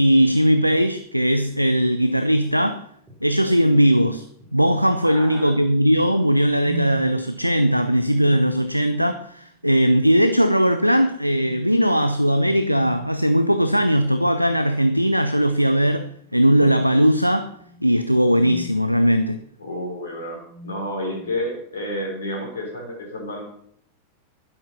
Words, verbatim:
y Jimmy Page, que es el guitarrista, ellos siguen vivos. Bonham fue el único que murió, murió en la década de los ochenta, a principios de los ochenta. Eh, y de hecho Robert Plant eh, vino a Sudamérica hace muy pocos años, tocó acá en Argentina, yo lo fui a ver en un Lollapalooza y estuvo buenísimo realmente. Uh, bueno, no, y es que eh, digamos que esas, esas bandas